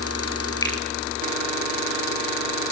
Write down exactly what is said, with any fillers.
(no speech)